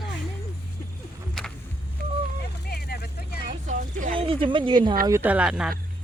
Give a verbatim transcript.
นี่จะมายืนหาวอยู่ตลาดนัด